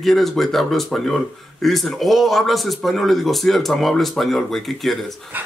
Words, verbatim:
¿Quieres, güey? Te hablo español. Y dicen, oh, ¿hablas español? Le digo, sí, el Samo habla español, güey. ¿Qué quieres?